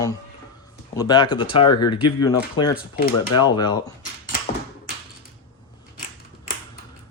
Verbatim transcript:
on the back of the tire here to give you enough clearance to pull that valve out.